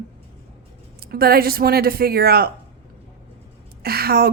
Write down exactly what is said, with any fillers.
but I just wanted to figure out how